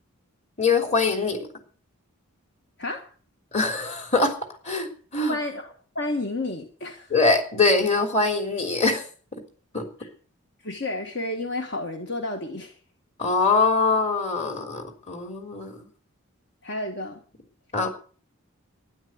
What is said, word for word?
因为欢迎你嘛。哈，欢欢迎你，对对，因为欢迎你。不是，是因为好人做到底。哦哦还有一个啊